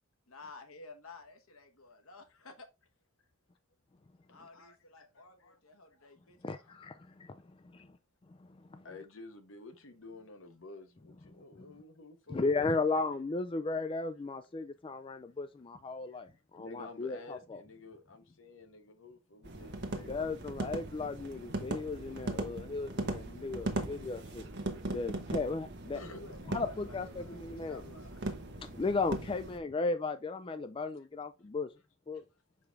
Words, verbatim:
Nah, hell nah, that shit ain't going on. All these feel like arguing with that hoe today, bitch. Hey, Jizzle, bitch, what you doing on the bus? What you doing? Yeah, I ain't gonna lie, on middle grade, that was my second time riding the bus in my whole life. On nigga, my I'm asking, nigga, I'm seeing, nigga, who for me? That was some eight block niggas, he was in that, uh, he was in that video, video shit. That, that, how the fuck I start the nigga now? Nigga on K-Man grave out there, I made the burner get off the bus. Fuck.